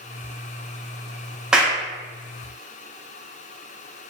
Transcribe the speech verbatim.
(no speech)